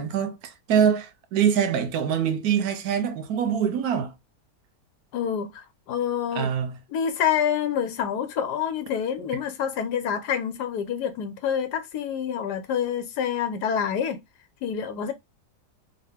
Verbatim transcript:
thôi. Chứ đi xe bảy chỗ mà mình đi hai xe nó cũng không có vui đúng không? Ừ, ờ, Ờ, đi xe mười sáu chỗ như thế nếu mà so sánh cái giá thành so với cái việc mình thuê taxi hoặc là thuê xe người ta lái ấy, thì liệu có rất